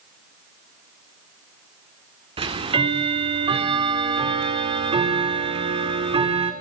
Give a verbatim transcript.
(no speech)